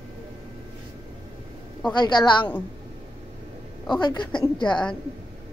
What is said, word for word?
Okay ka lang? Okay ka lang dyan?